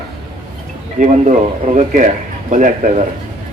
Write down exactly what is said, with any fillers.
ಈ ಒಂದು ರೋಗಕ್ಕೆ ಬಲಿಯಾಗ್ತಾ ಇದ್ದಾರೆ.